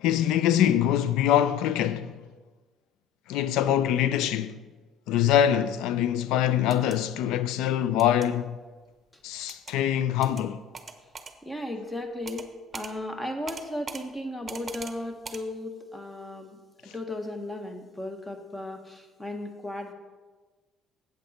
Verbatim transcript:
His legacy goes beyond cricket. It's about leadership, resilience, and inspiring others to excel while staying humble. Yeah, exactly. Uh, I was uh, thinking about the two, uh, twenty eleven World Cup uh, and quad